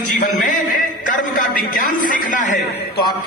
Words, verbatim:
जीवन में कर्म का विज्ञान सीखना है तो आप